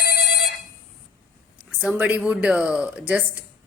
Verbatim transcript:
somebody would uh, just